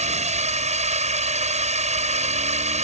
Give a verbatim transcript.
(no speech)